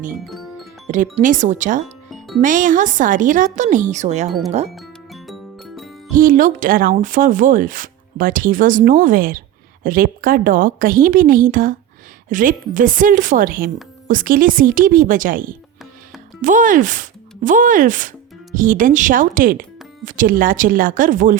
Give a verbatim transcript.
नींद। रिप ने सोचा, मैं यहाँ सारी रात तो नहीं सोया होऊंगा। He looked around for Wolf, but he was nowhere. Rib का डॉग कहीं भी नहीं था। रिप whistled for him, उसके लिए सीटी भी बजाई। Wolf, Wolf, he then shouted. चिल्ला चिल्ला कर वुल्फ